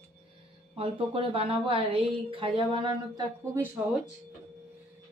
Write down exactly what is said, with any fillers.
অল্প করে বানাবো। আর এই খাজা বানানোটা খুবই সহজ,